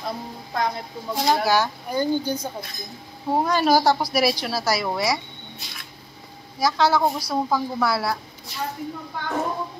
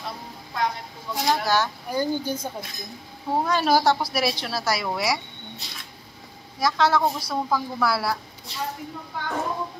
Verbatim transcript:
Ang pangit ko mag-vlog. Talaga? Ayaw nyo dyan sa kantin. Oo nga no, tapos diretso na tayo eh. Hmm. Akala ko gusto mo pang gumala. Bukatin mo pa ako.